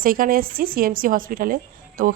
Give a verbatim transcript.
সেইখানে এসেছি সিএমসি হসপিটালে। তো